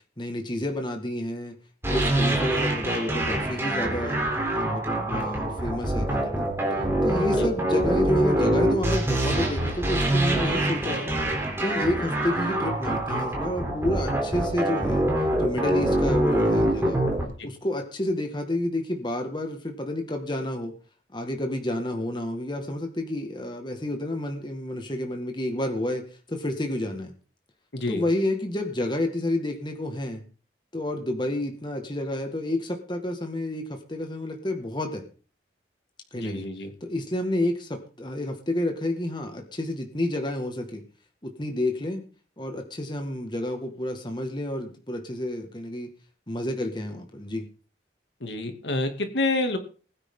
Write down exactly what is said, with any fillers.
नई-नई चीज़ें बना दी हैं। बुर्ज खलीफा अगर बताऊँ तो काफ़ी ही ज़्यादा अ, मतलब अ, फ़ेमस है कहीं न कहीं। तो ये सब जगहें जो हैं, जगहें तो वहाँ पे बहुत है देखने को, तो इसलिए मैंने यही सोचा है कि हम एक हफ़्ते की ही ट्रिप मारते हैं इस बार और पूरा अच्छे से जो है, जो मिडल ईस्ट का वो जो है जगह, जी। उसको अच्छे से दिखाते हैं कि देखिए बार-बार फिर पता नहीं कब जाना हो, आगे कभी जाना हो ना हो। क्योंकि आप समझ सकते हैं कि अ, वैसे ही होता है ना मन मनुष्य के मन में कि एक बार हुआ है, तो फिर से क्यों जाना है। तो जी, वही है कि जब जगह इतनी सारी देखने को हैं, तो और दुबई इतना अच्छी जगह है, तो एक सप्ताह का समय, एक हफ्ते का समय मुझे लगता है बहुत है, कहीं न जी, कहीं। जी, जी। तो इसलिए हमने एक सप्ताह एक हफ्ते का ही रखा है कि हाँ, अच्छे से जितनी जगहें हो सके, उतनी देख लें और अच्छे से हम जगह को पूरा समझ लें और पूरा अच्छे से कहीं न कहीं मज़े करके आएँ वहाँ पर। जी। जी अ, कितने लोग